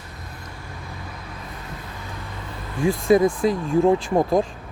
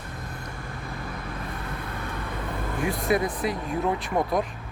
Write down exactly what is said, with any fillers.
yüz serisi Euro üç motor.